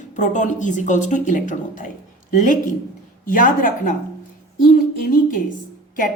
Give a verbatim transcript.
Proton is equals two electron होता है। लेकिन याद रखना, इन एनी केस